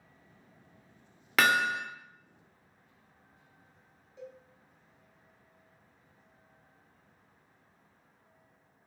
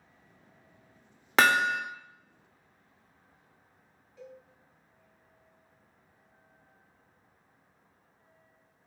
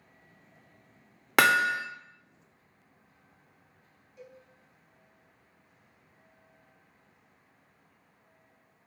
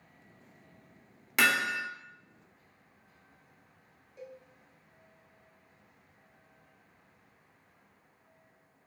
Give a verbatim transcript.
(no speech)